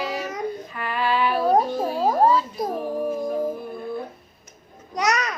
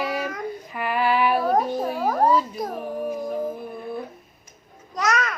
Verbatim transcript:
How do you do?